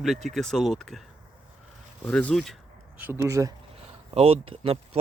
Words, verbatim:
люблять тільки солодке. Гризуть, що дуже... А от на